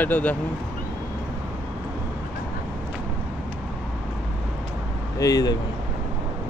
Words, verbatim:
এটা দেখো, এই দেখুন